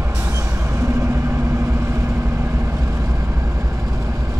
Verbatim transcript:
(no speech)